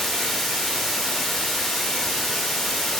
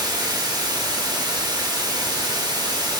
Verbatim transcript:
(no speech)